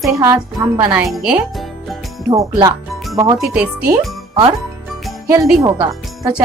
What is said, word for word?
से आज हम बनाएंगे ढोकला। बहुत ही टेस्टी और हेल्दी होगा। तो